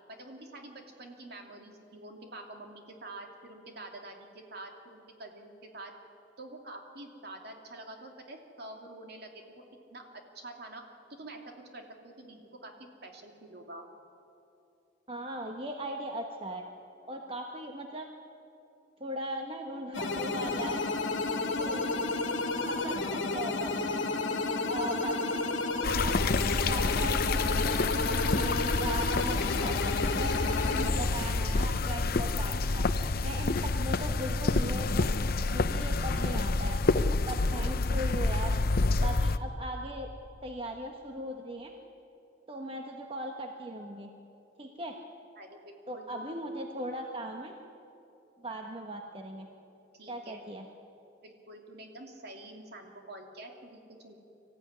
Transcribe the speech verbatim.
मतलब उनकी सारी बचपन की मेमोरीज थी, वो उनके पापा मम्मी के साथ, फिर उनके दादा दादी के साथ, फिर उनके कजिन्स के साथ। तो वो काफी ज्यादा अच्छा लगा था, और पता है सब रोने लगे थे, वो इतना अच्छा था ना। तो तुम ऐसा कुछ कर सकते हो तो दीदी को काफी स्पेशल फील होगा। हाँ, ये आइडिया अच्छा है। और काफी मतलब थोड़ा ना रोने वाला अच्छा ना लगता है तब। अ, बाकी खाना वाना खाना गाना वाना गा सकते हैं, लगाना फ्रेंड्स और डांस कर सकते हैं। इन सब में तो बिल्कुल नो है, मुझे ये सब नहीं आता है। पर थैंक यू यार। बाकी अब आगे तैयारियां शुरू हो रही हैं, तो मैं तुझे कॉल करती रहूंगी। ठीक है? अरे तो बिल्कुल अभी बिल्कुल। मुझे थोड़ा काम है, बाद में बात करेंगे। क्या ठीक है। कहती है? बिल्कुल, तूने एकदम सही इंसान को कॉल किया है, तू बिल्कुल चुन